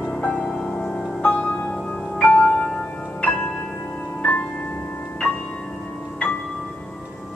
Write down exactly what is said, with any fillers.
(no speech)